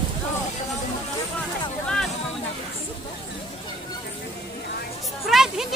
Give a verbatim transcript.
Fred, hindi